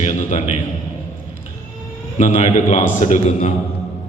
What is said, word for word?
എന്ന് തന്നെയാണ്. നന്നായിട്ട് ക്ലാസ് എടുക്കുന്ന